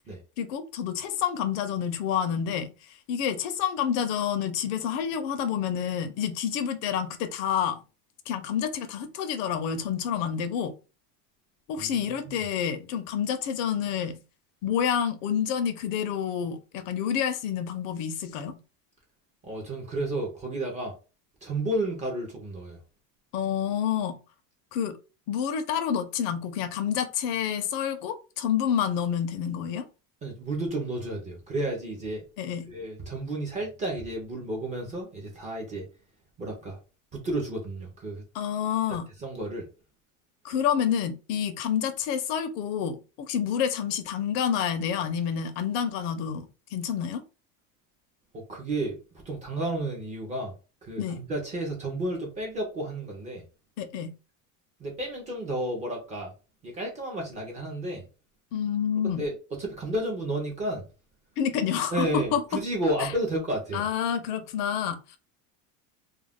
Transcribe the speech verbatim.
네. 그리고 저도 채썬 감자전을 좋아하는데 이게 채썬 감자전을 집에서 하려고 하다 보면은 이제 뒤집을 때랑 그때 다 그냥 감자채가 다 흩어지더라고요. 전처럼 안 되고. 혹시 이럴 음. 때 좀 감자채전을 모양 온전히 그대로 약간 요리할 수 있는 방법이 있을까요? 어, 전 그래서 거기다가 전분 가루를 조금 넣어요. 어, 그 물을 따로 넣진 않고 그냥 감자채 썰고 전분만 넣으면 되는 거예요? 아니, 물도 좀 넣어줘야 돼요. 그래야지 이제 예, 예. 그 전분이 살짝 이제 물 먹으면서 이제 다 이제 뭐랄까 붙들어 주거든요. 그 아, 썬 거를. 그러면은 이 감자채 썰고 혹시 물에 잠시 담가 놔야 돼요? 아니면은 안 담가 놔도 괜찮나요? 어, 그게 보통 담가놓는 이유가 그 네. 감자채에서 전분을 좀 빼려고 하는 건데, 예, 예. 근데 빼면 좀 더 뭐랄까 이게 깔끔한 맛이 나긴 하는데, 음, 근데 어차피 감자전분 넣으니까 그니까요. 네, 굳이 뭐 안 빼도 될 것 같아요. 아, 그렇구나.